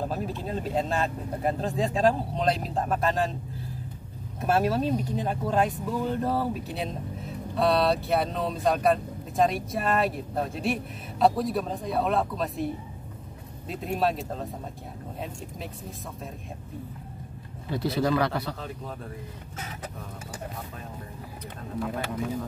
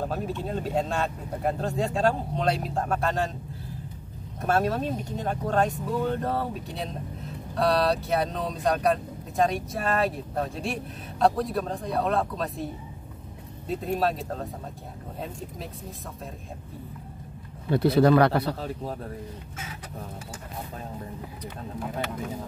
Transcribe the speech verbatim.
Mami bikinnya lebih enak gitu kan. Terus dia sekarang mulai minta makanan ke Mami, Mami bikinin aku rice bowl dong, bikinin uh, Keanu misalkan rica-rica gitu. Jadi aku juga merasa ya Allah aku masih diterima gitu loh sama Keanu, and it makes me so very happy. Berarti sudah merasa sekali keluar dari uh, apa yang sudah diberikan.